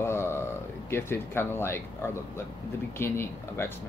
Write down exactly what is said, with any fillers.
uh, Gifted kind of like are the, the the beginning of X-Men.